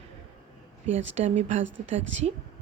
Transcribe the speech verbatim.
পেঁয়াজটা আমি ভাজতে থাকছি।